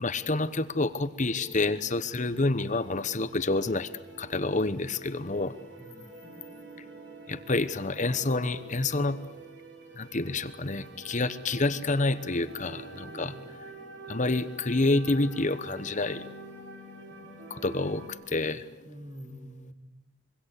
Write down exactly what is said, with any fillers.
まあ、人の曲をコピーして演奏する分にはものすごく上手な人方が多いんですけども、やっぱりその演奏に演奏のなんて言うんでしょうかね、気が気が利かないというか、なんかあまりクリエイティビティを感じないことが多くて、